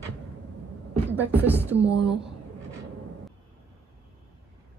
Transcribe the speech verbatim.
breakfast tomorrow.